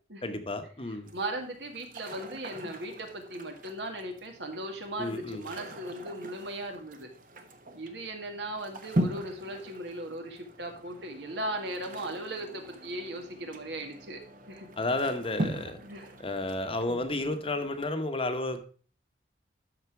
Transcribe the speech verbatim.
கண்டிப்பா. ம். மறந்துட்டு வீட்ல வந்து என்ன வீட்ட பத்தி மட்டும் தான் நினைப்பேன். சந்தோஷமா ம், இருந்துச்சு. ம். மனசு வந்து முழுமையா இருந்தது. இது என்னன்னா வந்து ஒரு ஒரு சுழற்சி முறையில ஒரு ஒரு ஷிஃப்ட்டா போட்டு எல்லா நேரமும் அலுவலகத்த பத்தியே யோசிக்கிற மாரி ஆயிடுச்சு. அதாவது அந்த அ அவங்க வந்து இருபத்தி நான்கு மணி நேரமும் உங்கள அலுவலக